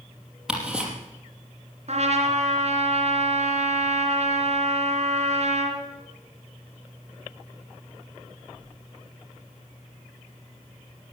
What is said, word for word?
(no speech)